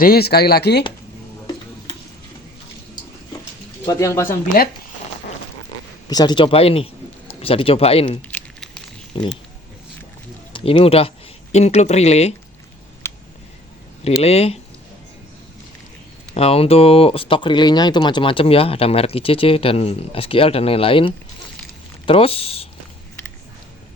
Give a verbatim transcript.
Jadi sekali lagi buat yang pasang bilet bisa dicobain nih, bisa dicobain. Ini, ini udah include relay, relay. Nah, untuk stok relaynya itu macam-macam ya, ada merek I C C dan S G L dan lain-lain. Terus